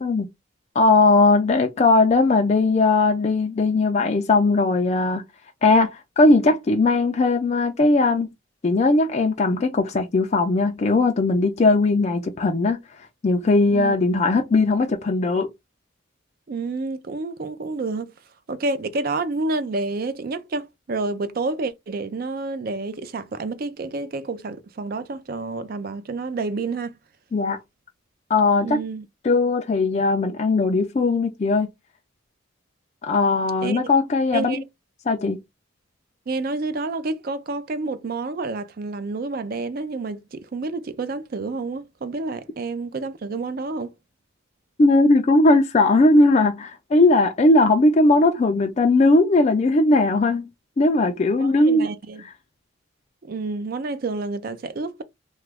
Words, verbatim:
Ừ. Ờ, để coi nếu mà đi ờ, đi đi như vậy xong rồi ờ, à có gì chắc chị mang thêm ờ, cái ờ, chị nhớ nhắc em cầm cái cục sạc dự phòng nha, kiểu ờ, tụi mình đi chơi nguyên ngày chụp hình á, nhiều khi ờ, điện thoại hết pin không có chụp hình được. Ừ, cũng cũng cũng được. Ok, để cái đó đến để chị nhắc cho. Rồi buổi tối về để nó để chị sạc lại mấy cái cái cái cái cục sạc phòng đó cho cho đảm bảo cho nó đầy pin ha. Dạ. Ờ, chắc Ừ. trưa thì ờ, mình ăn đồ địa phương đi chị ơi. Ờ, Ê, nó có cái ờ, ê, bánh, nghe sao chị? nghe nói dưới đó là cái có có cái một món gọi là thằn lằn núi bà đen á, nhưng mà chị không biết là chị có dám thử không á, không biết là em có dám thử cái món đó không. Nghe thì cũng hơi sợ đó, nhưng mà ý là ý là không biết cái món đó thường người ta nướng hay là như thế nào ha, nếu mà kiểu Món nướng. này này thì ừ, món này thường là người ta sẽ ướp ấy.